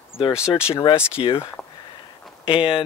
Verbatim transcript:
their search and rescue. And